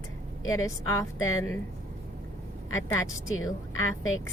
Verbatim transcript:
It is often attached to affix